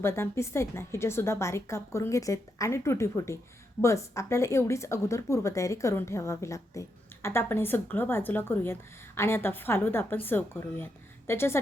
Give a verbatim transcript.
बदाम पिस्ता आहेत ना ह्याच्यासुद्धा बारीक काप करून घेतलेत आणि टुटी फुटी. बस आपल्याला एवढीच अगोदर पूर्वतयारी करून ठेवावी लागते. आता आपण हे सगळं बाजूला करूयात आणि आता फालुदा आपण सर्व करूयात. त्याच्यासाठी